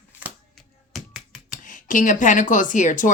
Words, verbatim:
King of Pentacles here.